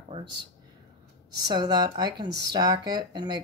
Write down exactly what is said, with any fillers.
backwards so that I can stack it and make